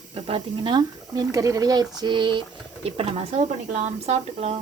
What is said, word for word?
இப்போ பார்த்தீங்கன்னா மீன் கறி ரெடி ஆயிடுச்சு. இப்போ நம்ம சர்வ் பண்ணிக்கலாம், சாப்பிட்டுக்கலாம்.